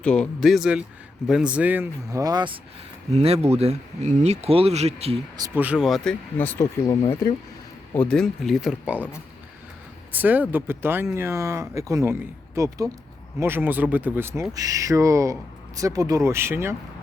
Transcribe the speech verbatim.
То дизель, бензин, газ не буде ніколи в житті споживати на сто кілометрів один літр палива. Це до питання економії. Тобто, можемо зробити висновок, що це подорожчання